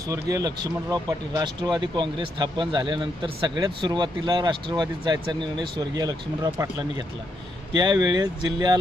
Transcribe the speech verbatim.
स्वर्गीय लक्ष्मणराव पाटील राष्ट्रवादी काँग्रेस स्थापन झाल्यानंतर सगळ्यात सुरुवातीला राष्ट्रवादीत जायचा निर्णय स्वर्गीय लक्ष्मणराव पाटलांनी घेतला। त्यावेळेस जिल्ह्याला